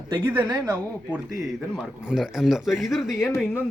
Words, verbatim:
ತೆಗಿದೇನೆ ನಾವು ಪೂರ್ತಿ ಇದನ್ನ ಮಾಡ್ಕೊಂಡು. ಸೊ ಇದ್ರದ್ದು ಏನು ಇನ್ನೊಂದು